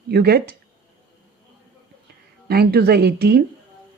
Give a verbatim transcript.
You get? nine twos are eighteen.